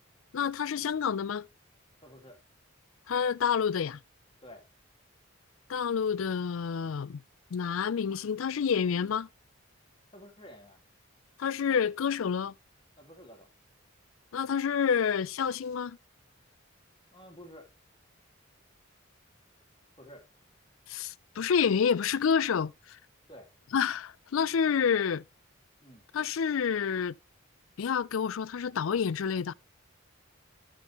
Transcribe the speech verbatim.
那他是香港的吗？他不是。他是大陆的呀？对。大陆的男明星，他是演员吗？他不是演员。他是歌手喽？他不是歌手。那他是笑星吗？嗯，不是。不是。不是演员，也不是歌手对。啊，那是嗯。他是不要给我说他是导演之类的。